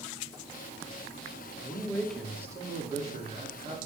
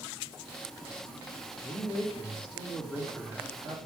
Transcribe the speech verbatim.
Anyway, it's still a little bit for that.